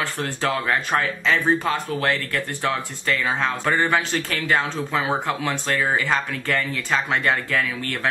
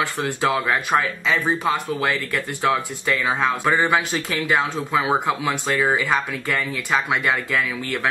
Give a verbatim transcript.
for this dog. I tried every possible way to get this dog to stay in our house, but it eventually came down to a point where a couple months later it happened again. He attacked my dad again, and we eventually